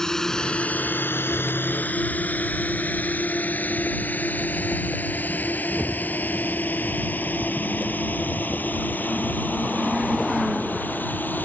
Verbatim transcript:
(no speech)